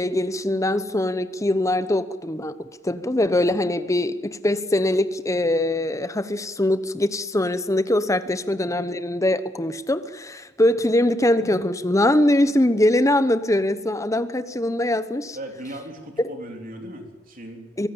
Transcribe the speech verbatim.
gelişinden sonraki yıllarda okudum ben o kitabı ve böyle hani bir üç beş senelik e, hafif smooth geçiş sonrasındaki o sertleşme dönemlerinde okumuştum. Böyle tüylerimi diken diken okumuştum. Lan demiştim, geleni anlatıyor resmen. Adam kaç yılında yazmış. Evet, dünya üç kutba bölünüyor değil mi? Çin,